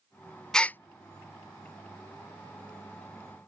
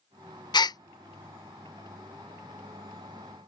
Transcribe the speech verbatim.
(no speech)